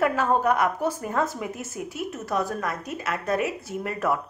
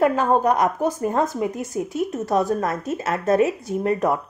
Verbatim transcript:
करना होगा आपको स्नेहा स्मृति सेठी two thousand nineteen at the rate ji mail dot